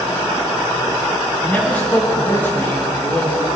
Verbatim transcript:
He never spoke to me.